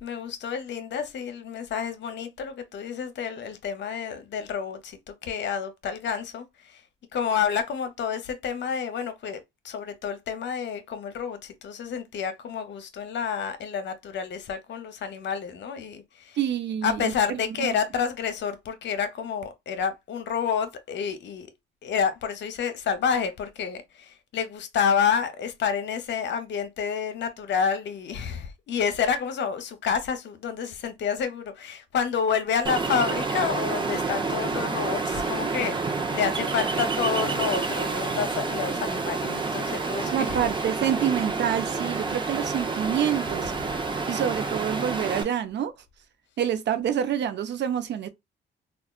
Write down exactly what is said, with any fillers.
Me gustó, es linda, sí, el mensaje es bonito, lo que tú dices del el tema de- del robotcito que adopta al ganso y como habla como todo ese tema de, bueno, pues sobre todo el tema de cómo el robotcito se sentía como a gusto en la, en la naturaleza con los animales, ¿no? Y a Sí, pesar de que era transgresor porque era como, era un robot eh, y era, por eso dice salvaje, porque le gustaba estar en ese ambiente natural y, y esa era como su, su casa, su, donde se sentía seguro. Cuando vuelve a la fábrica donde están todos los robots, como que le hace falta todos los, los- los animalitos, entonces la todo parte sentimental, sí, yo creo que los sentimientos y sobre todo el volver allá, ¿no? El estar desarrollando sus emociones